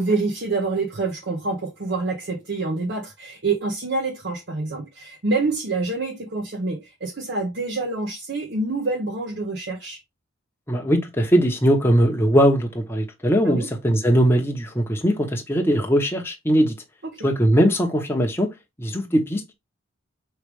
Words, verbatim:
Vérifier d'abord les preuves, je comprends, pour pouvoir l'accepter et en débattre. Et un signal étrange, par exemple, même s'il a jamais été confirmé, est-ce que ça a déjà lancé une nouvelle branche de recherche? Bah, oui, tout à fait, des signaux comme le waouh dont on parlait tout à l'heure Ah ou oui? certaines anomalies du fond cosmique ont inspiré des recherches inédites. Ok. Tu vois que même sans confirmation, ils ouvrent des pistes